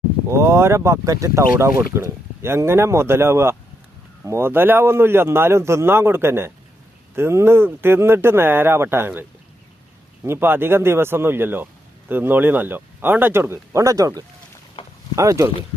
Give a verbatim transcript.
ഓരോ ബക്കറ്റ് തവിടാ കൊടുക്കണത്. എങ്ങനെ മുതലാവുക? മുതലാവൊന്നുമില്ല, എന്നാലും തിന്നാൻ കൊടുക്കന്നെ. തിന്ന് തിന്നിട്ട് നേരാവട്ടാണ്. ഇനിയിപ്പോൾ അധികം ദിവസമൊന്നും ഇല്ലല്ലോ, തിന്നോളി നല്ലോ. അതുകൊണ്ട് വെച്ചോടുക്ക്, അതുകൊണ്ട് വെച്ചോടുക്ക്, അത് വെച്ചോടുക്ക്.